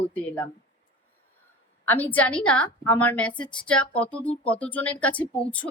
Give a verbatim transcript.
বলতে এলাম। আমি জানি না আমার মেসেজটা কতদূর কতজনের কাছে পৌঁছবে।